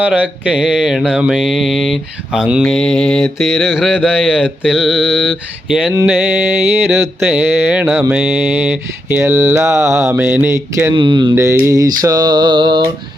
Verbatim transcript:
മറക്കേണമേ. അങ്ങേ തിരുഹൃദയത്തിൽ എന്നെ ഇരുത്തേണമേ. എല്ലാം എനിക്കെൻ്റെ ഈശോ